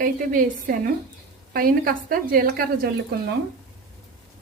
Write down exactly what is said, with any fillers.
అయితే వేసాను. పైన కాస్త జీలకర్ర జల్లుకుందాం.